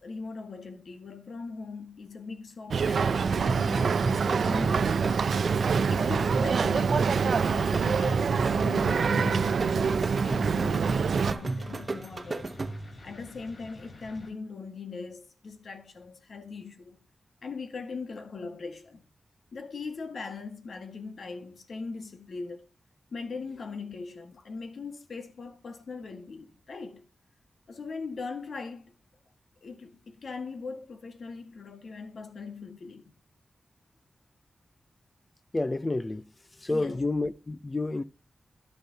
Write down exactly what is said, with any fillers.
remote opportunity. Work from home is a mix of flexibility and opportunity. It gives the ability to work anywhere, anytime, without stress or travel. At the same time, it can bring loneliness, distractions, health issue, and weaker team col- collaboration. The key is a balance, managing time, staying disciplined, maintaining communication, and making space for personal well-being. Right. So when done right, it it can be both professionally productive and personally fulfilling. Yeah, definitely. So Yes. you ma- you in,